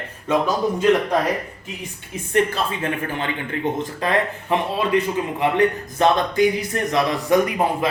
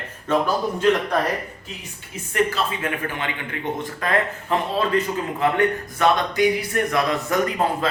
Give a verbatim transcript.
Lockdown तो मुझे लगता है कि इस इससे काफी बेनिफिट हमारी कंट्री को हो सकता है। हम और देशों के मुकाबले ज्यादा तेजी से, ज्यादा जल्दी बाउंस बैक